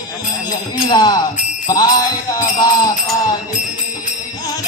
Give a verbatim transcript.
Paira Bapa